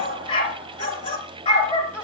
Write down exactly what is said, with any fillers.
(no speech)